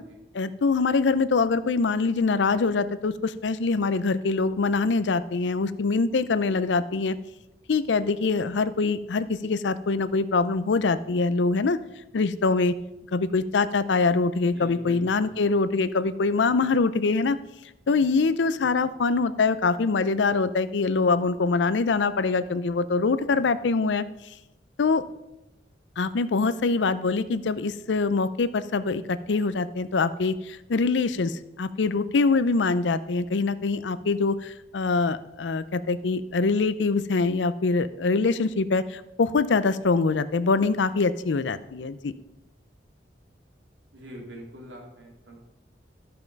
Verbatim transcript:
अ, तो हमारे घर में तो अगर कोई मान लीजिए नाराज़ हो जाता है तो उसको स्पेशली हमारे घर के लोग मनाने जाते हैं, उसकी मिन्नतें करने लग जाती हैं। ठीक है, देखिए हर कोई हर किसी के साथ कोई ना कोई प्रॉब्लम हो जाती है, लोग है ना रिश्तों में, कभी कोई चाचा-ताया रूठ गए, कभी कोई नानके रूठ गए, कभी कोई मामा रूठ गए, है ना? तो ये जो सारा फन होता है काफ़ी मज़ेदार होता है कि लो अब उनको मनाने जाना पड़ेगा क्योंकि वो तो रूठ कर बैठे हुए हैं। तो आपने बहुत सही बात बोली कि जब इस मौके पर सब इकट्ठे हो जाते हैं तो आपके रिलेशंस आपके रूठे हुए भी मान जाते हैं कहीं न कहीं आपके जो अ अ, कहते हैं कि रिलेटिव्स हैं या फिर रिलेशनशिप है बहुत ज़्यादा स्ट्रॉन्ग हो जाते हैं, बॉन्डिंग काफ़ी अच्छी हो जाती है। जी। जी, बिल्कुल आपने एकदम